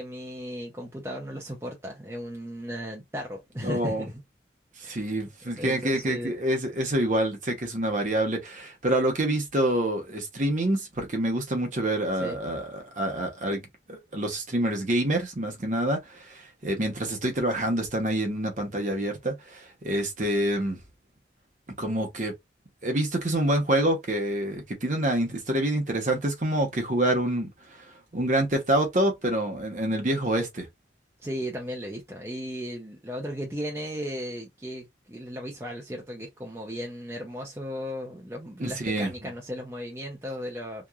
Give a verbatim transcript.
mi computador no lo soporta, es un eh, tarro. Oh, sí, pues que, que- que- Entonces, que es, eso igual, sé que es una variable, pero a lo que he visto streamings, porque me gusta mucho ver sí, a, a- a- a- a los streamers gamers, más que nada, eh, mientras estoy trabajando, están ahí en una pantalla abierta, este, como que he visto que es un buen juego, que, que tiene una in- historia bien interesante, es como que jugar un, un Grand Theft Auto, pero en, en el viejo oeste. sí, también lo he visto. Y lo otro que tiene, que, que es lo visual, ¿cierto? Que es como bien hermoso, los- las Sí. mecánicas, no sé, los movimientos de los